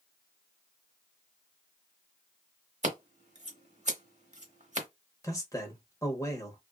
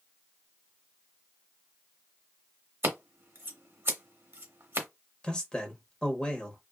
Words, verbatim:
Just then, a whale